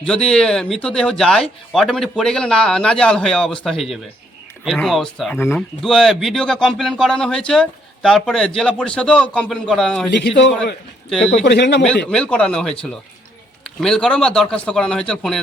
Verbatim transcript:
যদি মৃতদেহ যায় অটোমেটিক পড়ে গেলে না নাজেহাল হয়ে অবস্থা হয়ে যাবে, এরকম অবস্থা। বিডিওকে কমপ্লেন করানো হয়েছে, তারপরে জেলা পরিষদও কমপ্লেন করানো হয়েছে, মেল করানো হয়েছিল, মেল করানো বা দরখাস্ত করানো হয়েছিল ফোনের